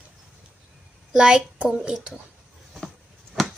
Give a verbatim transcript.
like kong ito.